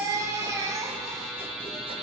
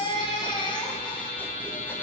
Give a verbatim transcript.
(no speech)